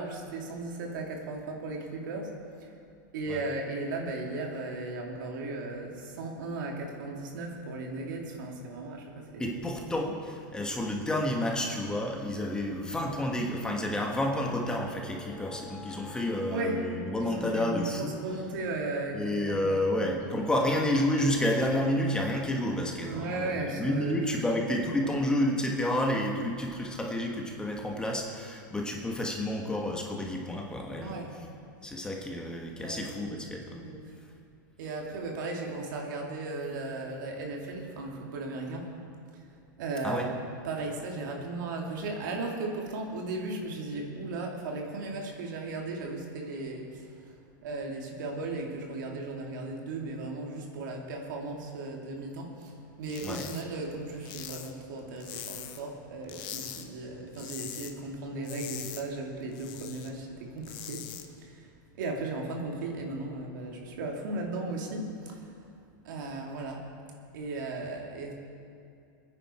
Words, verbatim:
C'était cent dix-sept à quatre-vingt-trois pour les Clippers. Et, ouais. euh, et là, bah, hier, euh, il y a encore eu euh, cent un à quatre-vingt-dix-neuf pour les Nuggets. Enfin, c'est vraiment, je sais pas, c'est... Et pourtant, euh, sur le dernier match, tu vois, ils avaient vingt points de, enfin, ils avaient vingt points de retard en fait, les Clippers. Donc ils ont fait euh, ouais. une remontada de fou. Remonté, ouais. Et euh, ouais, comme quoi rien n'est joué jusqu'à la dernière minute. Il n'y a rien qui est joué au basket. Ouais, ouais, une minute, tu peux avec tes, tous les temps de jeu, et cetera, les, tous les petits trucs stratégiques que tu peux mettre en place. Bah, tu peux facilement encore scorer dix points. Quoi, ouais. Ouais. C'est ça qui est, euh, qui est assez fou au basket. Quoi. Et après, bah, pareil, j'ai commencé à regarder euh, la, la N F L, enfin le football américain. Euh, ah ouais. Pareil, ça, j'ai rapidement accroché. Alors que pourtant, au début, je me suis dit, oula, enfin les premiers matchs que j'ai regardés, j'avoue, c'était les, euh, les Super Bowl et que je regardais, j'en ai regardé deux, mais vraiment juste pour la performance euh, de mi-temps. Mais ouais. au final, euh, comme je suis vraiment trop intéressé par le sport, euh, j'ai essayé de comprendre les règles et ça, j'avoue que les deux premiers matchs c'était compliqué. Et après j'ai enfin compris et maintenant euh, bah, je suis à fond là-dedans aussi. Euh, voilà. Et, euh, et